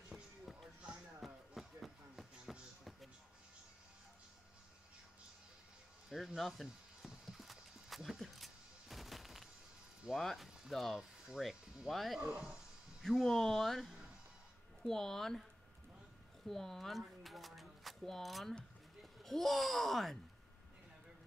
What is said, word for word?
Or trying to look good in front of the camera or something. There's nothing. What the? What the frick? What? Juan! Juan! Juan! Juan! Juan!